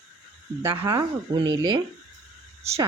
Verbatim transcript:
दहा गुणिले चार.